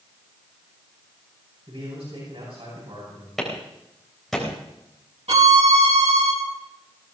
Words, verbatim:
The game was taken outside the park and